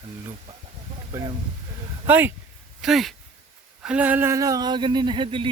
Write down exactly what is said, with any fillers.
ang lupa. Ay! Tay! Hala, hala, hala. Ang aga ni na Hedley.